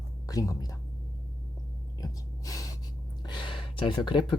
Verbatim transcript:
그린 겁니다. 여기. 자, 그래서 그래프